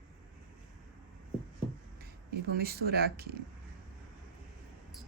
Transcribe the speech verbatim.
E vou misturar aqui.